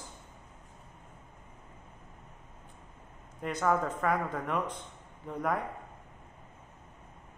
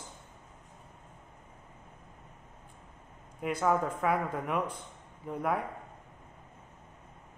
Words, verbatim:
This is how the front of the nose look like.